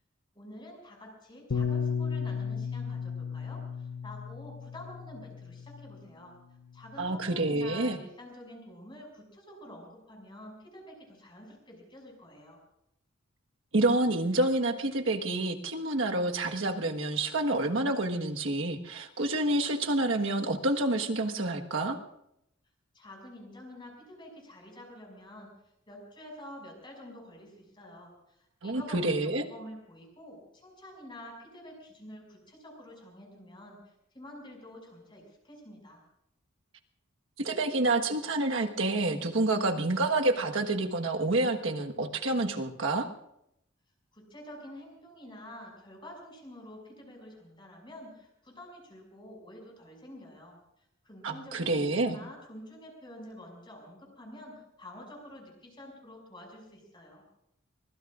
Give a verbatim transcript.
오늘은 다 같이 작은 수고를 나누는 시간 가져볼까요? 라고 부담 없는 멘트로 시작해보세요. 작은 아, 성공이나 그래? 일상적인 도움을 구체적으로 언급하면 피드백이 더 자연스럽게 느껴질 거예요. 이런 인정이나 피드백이 팀 문화로 자리 잡으려면 시간이 얼마나 걸리는지, 꾸준히 실천하려면 어떤 점을 신경 써야 할까? 작은 인정이나 피드백이 자리 잡으려면 몇 주에서 몇 달 정도 걸릴 수 있어요. 아, 여러 번의 그래? 모범을 보이고 칭찬이나 피드백 기준을 구체적으로 정해두면 팀원들도 점차 익숙해집니다. 피드백이나 칭찬을 할 때 누군가가 민감하게 받아들이거나 오해할 때는 어떻게 하면 좋을까? 구체적인 행동이나 결과 중심으로 피드백을 전달하면 부담이 줄고 오해도 덜 생겨요. 아, 긍정적인 그래? 예시나 존중의 표현을 먼저 언급하면 방어적으로 느끼지 않도록 도와줄 수 있어요.